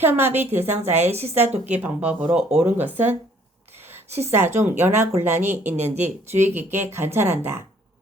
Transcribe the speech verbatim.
편마비 대상자의 시사 돕기 방법으로 옳은 것은 시사 중 연하 곤란이 있는지 주의 깊게 관찰한다.